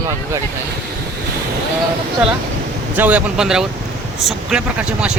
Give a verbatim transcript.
मागं गाडीत आहे. चला जाऊया आपण बंदरावर. सगळ्या प्रकारचे मासे